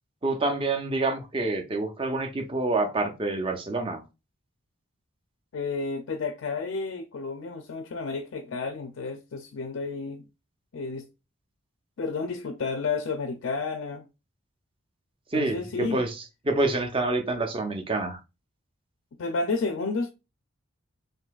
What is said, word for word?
Tú también, digamos que te gusta algún equipo aparte del Barcelona. Eh, pues de acá de Colombia me gusta mucho la América de Cali, entonces pues viendo ahí, eh, dis- perdón, disputar la Sudamericana. Entonces Sí, ¿qué, sí, pos- qué posición están ahorita en la Sudamericana? pues van de segundos,